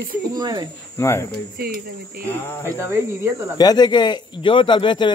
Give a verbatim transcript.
Un nueve. nueve. Sí, se metía. Ah, ahí está bien, idiota. Fíjate que yo tal vez te